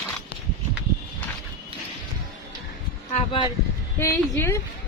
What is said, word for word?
আবার এই যে